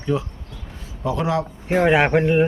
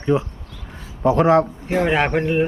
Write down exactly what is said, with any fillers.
อยู่บอกคนว่าเที่ยวดาเพิ่น